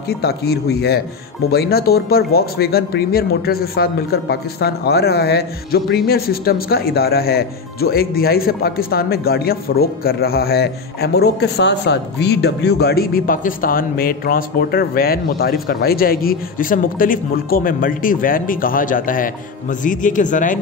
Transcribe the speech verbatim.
की ताकीर हुई है। मुबैना तौर पर वॉक्सवैगन प्रीमियर मोटर्स के साथ मिलकर पाकिस्तान आ रहा है, जो प्रीमियर सिस्टम्स का इदारा है जो एक दिहाई से पाकिस्तान में गाड़ियां फरोख्त कर रहा है। एमरोक के साथ साथ वी डब्ल्यू गाड़ी भी पाकिस्तान में ट्रांसपोर्टर वैन मुतारिफ करवाई जाएगी, जिसे मुख्तलिफ मुल्कों में मल्टी वैन भी कहा जाता है। मजीद ये कि ज़राइन